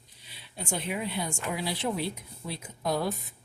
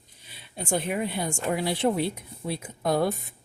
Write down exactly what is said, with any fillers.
And so here it has Organize Your Week, week of